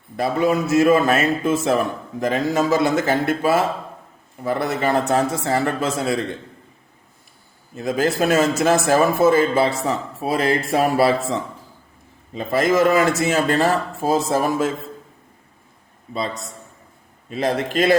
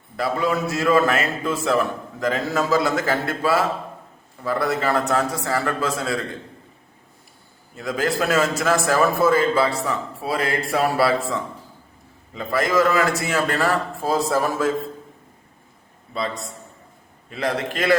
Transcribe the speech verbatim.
Double one zero nine two seven இந்த ரெண்டு நம்பர்லேருந்து கண்டிப்பாக வர்றதுக்கான சான்சஸ் ஹண்ட்ரட் பர்சன்ட் இருக்குது. இதை பேஸ் பண்ணி வந்துச்சுன்னா செவன் ஃபோர் எயிட் பாக்ஸ் தான், ஃபோர் எயிட் செவன் பாக்ஸ் தான். இல்லை ஃபைவ் வரும்னு நினச்சிங்க அப்படின்னா ஃபோர் செவன் பை பாக்ஸ். இல்லை அது கீழே